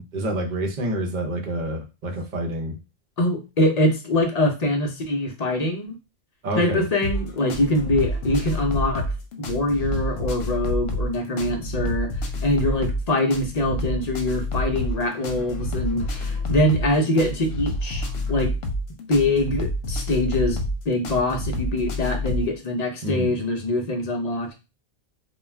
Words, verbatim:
Is that like racing or is that like a like a fighting? Oh, it it's like a fantasy fighting type of Okay. thing. Like, you can be you can unlock warrior or rogue or necromancer, and you're, like, fighting skeletons or you're fighting rat wolves, and then as you get to each, like, big stages, big boss, if you beat that, then you get to the next stage Mhm. and there's new things unlocked.